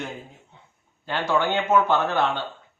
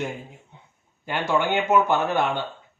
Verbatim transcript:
കഴിഞ്ഞു. ഞാൻ തുടങ്ങിയപ്പോൾ പറഞ്ഞതാണ്